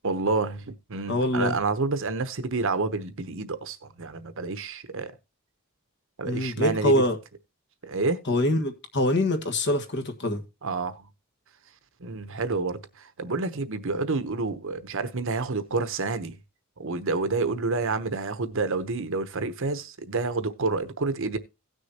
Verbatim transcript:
والله. اه مم. انا والله. انا على طول بسأل نفسي ليه بيلعبوها بال... بالايد اصلا، يعني ما بلاقيش ما مم، بلاقيش تلاقي معنى ليه قوا- بت... ايه. قوانين قوانين متأصلة في كرة القدم. اه. مم. حلو برضه. طب بقول لك ايه، بي- بيقعدوا يقولوا مش عارف مين اللي هياخد الكرة السنة دي، وده, وده يقول له لا يا عم ده هياخد، ده لو دي لو الفريق فاز ده هياخد الكرة، دي كرة ايه دي؟